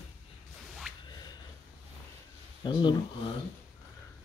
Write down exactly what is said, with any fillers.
Halo.